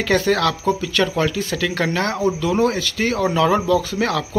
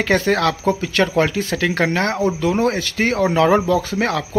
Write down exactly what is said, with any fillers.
कैसे आपको picture quality setting करना है और दोनों एच डी और नॉर्मल बॉक्स में आपको